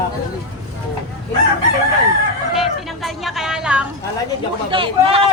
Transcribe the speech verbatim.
Hindi, tinanggal niya kaya lang. Kala niya, di ako babalik.